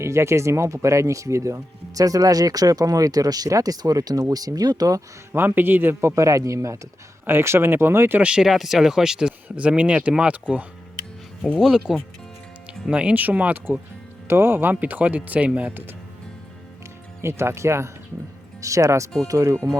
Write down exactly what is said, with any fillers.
як я знімав в попередніх відео. Це залежить, якщо ви плануєте розширятись, створювати нову сім'ю, то вам підійде попередній метод. А якщо ви не плануєте розширятися, але хочете замінити матку у вулику на іншу матку, то вам підходить цей метод. І так, я ще раз повторюю умови.